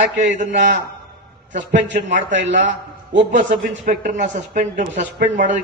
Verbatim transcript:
ಯಾಕೆ ಇದನ್ನ ಸಸ್ಪೆನ್ಷನ್ ಮಾಡ್ತಾ ಇಲ್ಲ? ಒಬ್ಬ ಸಬ್ ಇನ್ಸ್ಪೆಕ್ಟರ್ನ ಸಸ್ಪೆಂಡ್ ಸಸ್ಪೆಂಡ್ ಮಾಡೋದಕ್ಕೆ